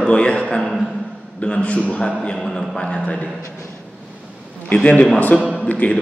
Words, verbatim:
goyahkan dengan syubhat yang menerpanya tadi. Itu yang dimaksud di kehidupan